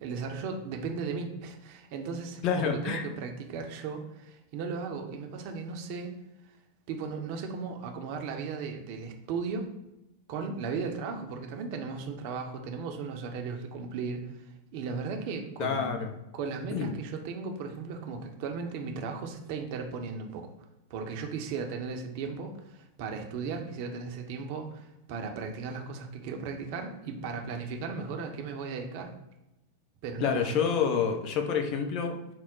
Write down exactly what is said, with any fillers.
El desarrollo depende de mí. Entonces es como que Claro. lo tengo que practicar yo y no lo hago. Y me pasa que no sé, tipo, no, no sé cómo acomodar la vida de- del estudio con la vida del trabajo, porque también tenemos un trabajo, tenemos unos horarios que cumplir. Y la verdad que con, Claro. con las metas que yo tengo, por ejemplo, es como que actualmente mi trabajo se está interponiendo un poco, porque yo quisiera tener ese tiempo para estudiar, quisiera tener ese tiempo para practicar las cosas que quiero practicar y para planificar mejor a qué me voy a dedicar. Pero Claro, no, yo, yo por ejemplo.